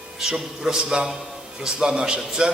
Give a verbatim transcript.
щоб росла, росла наша церква.